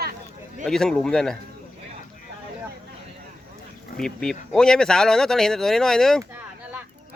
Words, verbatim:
เราอยู่ทั้งหลุมด้วยนะบีบบีบโอ้ยยังไม่สาวเลยเนาะตอนเห็นตัวน้อยนึง